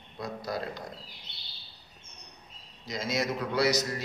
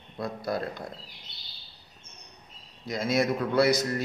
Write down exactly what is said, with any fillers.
بهالطريقة، يعني هادوك البلايص اللي